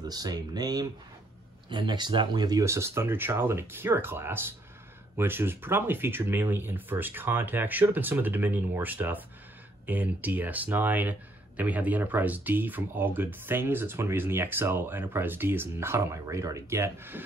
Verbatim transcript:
the same name. And next to that, we have the U S S Thunderchild in Akira class, which was predominantly featured mainly in First Contact, showed up in some of the Dominion War stuff in D S nine. Then we have the Enterprise D from All Good Things. That's one reason the X L Enterprise D is not on my radar to get.